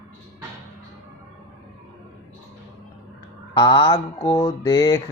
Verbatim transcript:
आग को देख